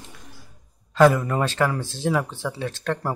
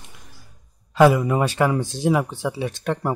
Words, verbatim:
hello नमस्कार, मैं सृजन आपके साथ लेट्स टेक में